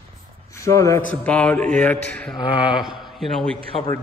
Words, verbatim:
So that's about it. Uh, you know, we covered